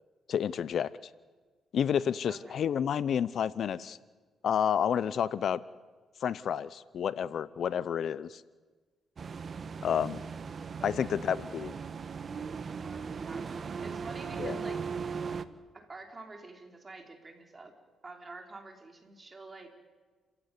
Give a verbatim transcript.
to interject. Even if it's just, hey, remind me in five minutes. Uh, I wanted to talk about French fries, whatever, whatever it is. Um, I think that that would be. It's funny because yeah. like our conversations, that's why I did bring this up. Um, in our conversations, she'll like